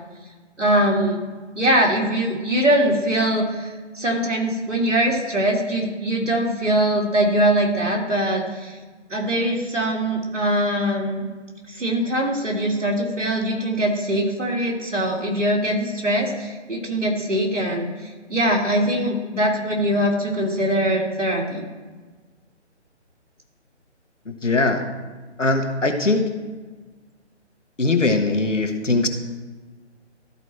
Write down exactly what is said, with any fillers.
um yeah, if you you don't feel, sometimes when you are stressed, you you don't feel that you are like that, but uh, there is some um symptoms that you start to feel, you can get sick for it. So if you get stressed, you can get sick. And yeah, I think that's when you have to consider therapy. Yeah, and I think even if things